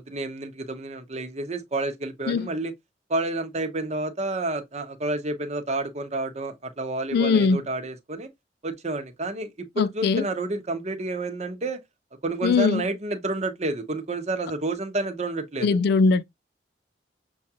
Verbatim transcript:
పొద్దున్నే ఎనిమిదింటికి, తొమ్మిది గంటలకు లెగిసేసి కాలేజ్‌కెళ్ళిపోయేవాడిని. హ్మ్. మళ్ళీ కాలేజ్ అంతా అయిపోయిన తర్వాత ఆహ్, కాలేజ్ అయిపోయిన తర్వాత ఆడుకొని రావటం, అట్లా వాలీబాల్ హ్మ్. ఏదోకటి ఆడేసుకొని వచ్చేవాడిని. కానీ ఇప్పుడు ఓకే. చూస్తే నా రొటీన్ కంప్లీట్‌గా ఏమైందంటే కొన్ని కొన్ని సార్లు హ్మ్. నైట్ నిద్ర ఉండట్లేదు. కొన్ని కొన్ని సార్లు అసలు రోజంతా నిద్ర ఉండట్లేదు. నిద్రుండట్